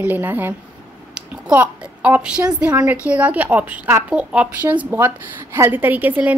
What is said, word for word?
लेना है। ऑप्शंस ध्यान रखिएगा कि आपको ऑप्शंस बहुत हेल्दी तरीके से लेने